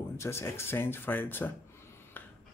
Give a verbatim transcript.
हुन्छ exchange file छ